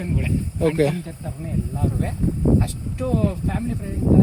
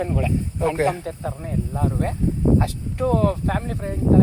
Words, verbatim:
okay ಅಂತಾರನೇ ಎಲ್ಲರೂ ಅಷ್ಟು family friend ತರ